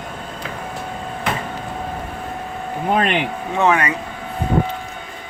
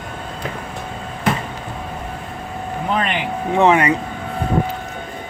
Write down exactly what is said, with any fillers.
Good morning. Good morning.